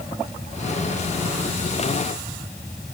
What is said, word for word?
(no speech)